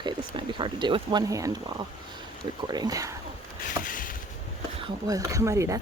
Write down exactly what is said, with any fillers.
Okay, this might be hard to do with one hand while recording. Oh boy, look how muddy that